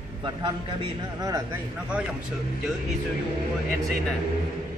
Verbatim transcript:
Và thân cabin đó, nó là cái nó có dòng sửa chữ Isuzu Engine này.